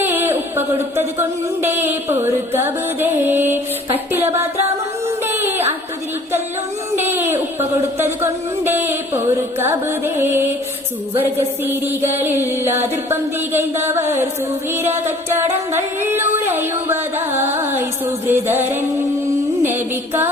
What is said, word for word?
ഉപ്പ കൊടുത്തത് കൊണ്ടേ പൊറുക്കബുദേ. കട്ടില പാത്രമുണ്ടേ ആട്ടുതിരിക്കല്ലുണ്ടേ ഉപ്പ കൊടുത്തത് കൊണ്ടേ പൊറുക്കബുദേ. സുവർഗസിരികളിൽ അതിർപ്പം തികൈந்தவர் സുവീര കച്ചടങ്ങൾ ഉരയുവതായി സുഹൃദരൻ നബിക്ക